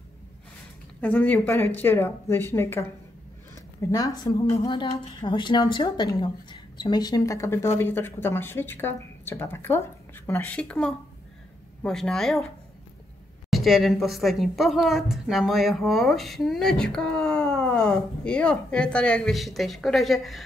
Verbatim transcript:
Já jsem si úplně včera ze šneka. Možná jsem ho mohla dát. Já ho ještě nemám přilepenýho. Přemýšlím tak, aby byla vidět trošku ta mašlička. Třeba takhle. Trošku na šikmo. Možná jo. Ještě jeden poslední pohled na mojeho šnečka. Jo, je tady jak vyšitej. Škoda, že